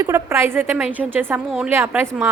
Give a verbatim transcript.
కూడా ప్రైస్ అయితే మెన్షన్ చేసాము. ఓన్లీ ఆ ప్రైస్ మా